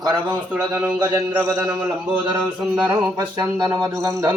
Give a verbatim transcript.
करवं स्तुलधनं गजेन्द्रवदनं लम्बोदरं सुन्दरं पश्यन्दनं मधुगन्धं